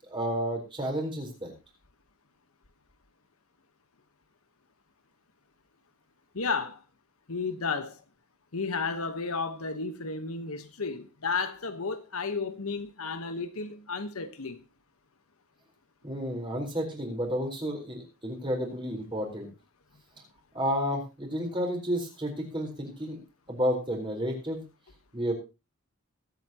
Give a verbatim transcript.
uh, challenge is that? Yeah, he does. He has a way of the reframing history that's uh, both eye-opening and a little unsettling. Hmm, unsettling, but also i- incredibly important. Uh, it encourages critical thinking about the narrative we are